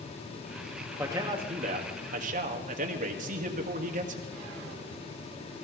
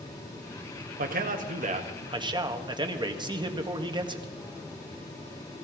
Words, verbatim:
If I cannot do that, I shall, at any rate, see him before he gets it.